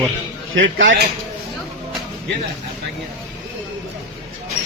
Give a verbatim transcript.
शेट काय